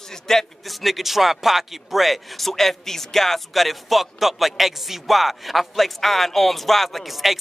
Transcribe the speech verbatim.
is deaf if this nigga try and pocket bread. So F these guys who got it fucked up like X Z Y. I flex iron arms rise like it's X